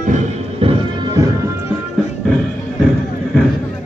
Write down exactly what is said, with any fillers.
(no speech)